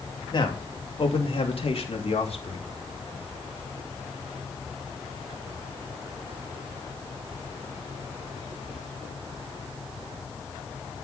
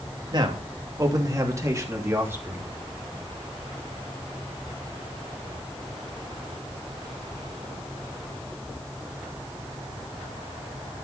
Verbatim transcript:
Now, open the habitation of the offspring.